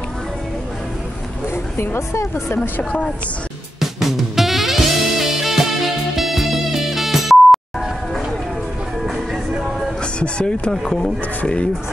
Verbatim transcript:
Tem você, você é meu chocolate. Se acertar conto, feio.